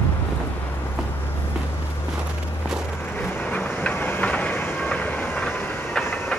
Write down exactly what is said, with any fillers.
(no speech)